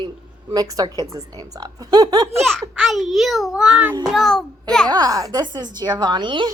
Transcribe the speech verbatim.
mixed our kids' names up. Yeah, and you on your best. Yeah, this is Giovanni.